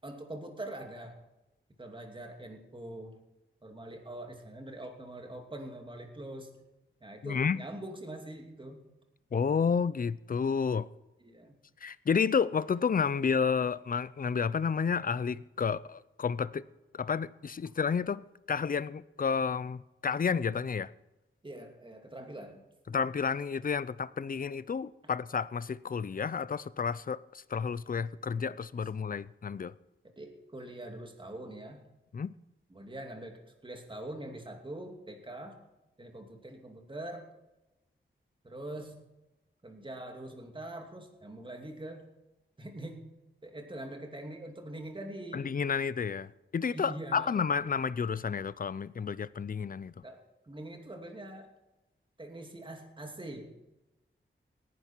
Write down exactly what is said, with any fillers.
Untuk komputer ada kita belajar info normally out, misalnya dari out normally open, normally close. Nah itu Mm-mm. nyambung sih masih itu. Oh gitu. Iya. Jadi itu waktu tuh ngambil ma- ngambil apa namanya ahli ke kompeti apa is- istilahnya itu keahlian ke keahlian jatuhnya ya. Iya, eh, keterampilan. Keterampilan itu yang tentang pendingin itu pada saat masih kuliah atau setelah se- setelah lulus kuliah kerja terus baru mulai ngambil. Jadi kuliah dulu setahun ya. Hmm? Kemudian ngambil kuliah setahun yang di satu T K, dari komputer di komputer, terus kerja dulu sebentar, terus nyambung lagi ke teknik. Itu ngambil ke teknik untuk pendingin tadi. Pendinginan itu ya. Itu itu Iya. apa nama nama jurusan itu kalau yang belajar pendinginan itu? Nah, pendingin itu ambilnya teknisi A C.